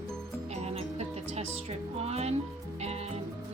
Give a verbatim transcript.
And I put the test strip on, and